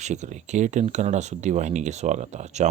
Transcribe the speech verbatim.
ವೀಕ್ಷಕರೇ K ten Kannada ಸುದ್ದಿವಾಹಿನಿಗೆ ಸ್ವಾಗತ.